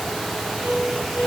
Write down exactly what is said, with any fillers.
(no speech)